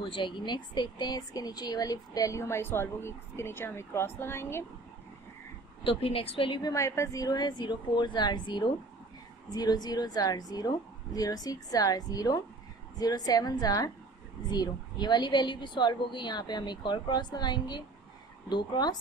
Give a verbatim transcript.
हो जाएगी। नेक्स्ट देखते हैं इसके नीचे ये वाली वैल्यू हमारी सॉल्व होगी, इसके नीचे हम एक क्रॉस लगाएंगे तो फिर नेक्स्ट वैल्यू भी हमारे पास जीरो है। Zero four jar zero, zero zero jar zero, zero six jar zero, zero seven jar zero, ये वाली वैल्यू भी सॉल्व हो गई। यहाँ पे हम एक और क्रॉस लगाएंगे, दो क्रॉस,